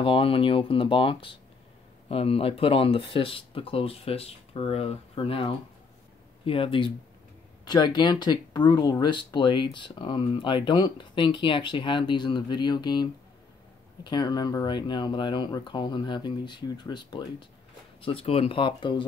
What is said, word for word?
on when you open the box. Um, I put on the fist, the closed fist for uh, for now. You have these gigantic, brutal wrist blades. Um, I don't think he actually had these in the video game. I can't remember right now, but I don't recall him having these huge wrist blades. So let's go ahead and pop those on.